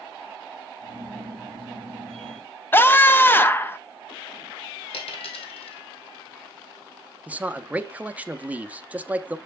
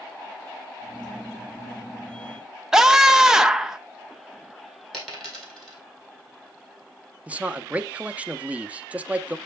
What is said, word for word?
Ah! He saw a great collection of leaves, just like the